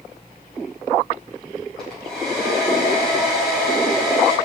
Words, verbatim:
(no speech)